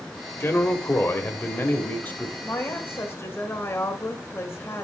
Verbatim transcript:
General Croy had been many weeks with... My ancestors and I are birthplace had